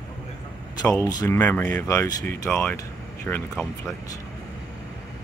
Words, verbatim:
Tolls in memory of those who died during the conflict.